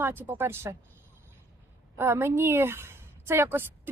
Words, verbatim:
По-перше, мені це якось